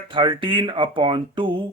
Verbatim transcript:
thirteen upon two